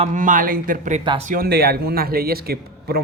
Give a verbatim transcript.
mala interpretación de algunas leyes que